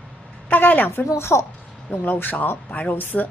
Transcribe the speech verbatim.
大概两分钟后，用漏勺把肉丝